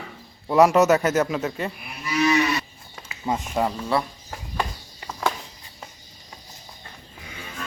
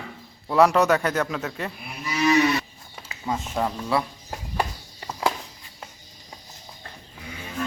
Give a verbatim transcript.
ওলানটাও দেখাই দিই আপনাদেরকে। মাশাআল্লাহ।